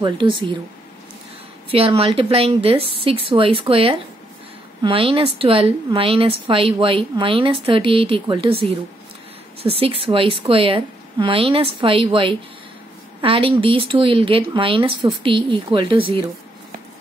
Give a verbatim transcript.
equal to zero. If you are multiplying this, six y square minus twelve minus five y minus thirty-eight equal to zero. So six y square minus five y, adding these two you will get minus fifty equal to zero.